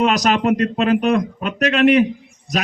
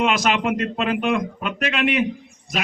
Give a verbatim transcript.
असं आपण तिथपर्यंत प्रत्येकाने